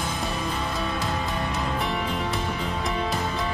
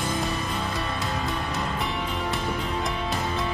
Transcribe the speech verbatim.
(no speech)